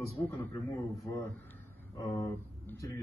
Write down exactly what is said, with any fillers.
звука напрямую в э, телевизор.